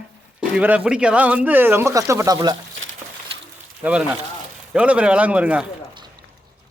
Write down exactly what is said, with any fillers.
இவரை பிடிக்கதான் வந்து ரொம்ப கஷ்டப்பட்டாப்புல. இதை பாருங்க எவ்வளோ பெரிய விளாங்க பாருங்க.